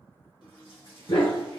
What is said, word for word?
(no speech)